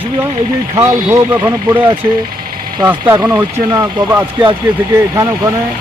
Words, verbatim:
এই যে খাল ঘোপ এখনো পড়ে আছে, রাস্তা এখনো হচ্ছে না, কবে আজকে আজকে থেকে এখানে ওখানে